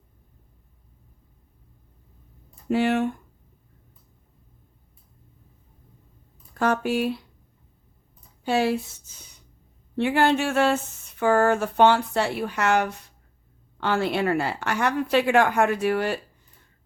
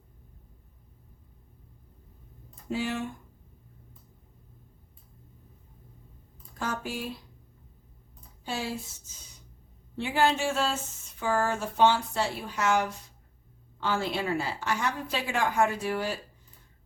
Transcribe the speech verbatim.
New. Copy. Paste. You're going to do this for the fonts that you have on the internet. I haven't figured out how to do it.